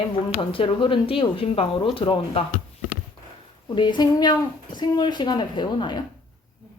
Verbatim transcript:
몸 전체로 흐른 뒤 오심방으로 들어온다. 우리 생명, 생물 시간에 배우나요?